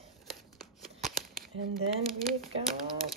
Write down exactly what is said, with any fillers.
And then we got